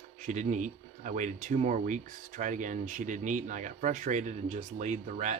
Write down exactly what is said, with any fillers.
She didn't eat. I waited two more weeks, tried again, she didn't eat, and I got frustrated and just laid the rat